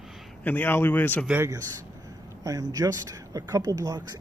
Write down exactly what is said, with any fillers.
in the alleyways of Vegas. I am just a couple blocks